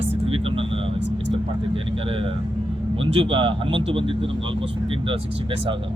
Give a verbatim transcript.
ಚಿತ್ರಗೀತ ನನ್ನ ಎಕ್ಸ್ಪೆಕ್ಟ್ ಮಾಡ್ತಿದ್ದೆ. ಏನಕ್ಕೆ ಮಂಜು ಹನುಮಂತು ಬಂದಿದ್ದು ನಮ್ಗೆ ಆಲ್ಮೋಸ್ಟ್ ಫಿಫ್ಟೀನ್ ಸಿಕ್ಸ್ಟೀನ್ ಡೇಸ್ ಆಗ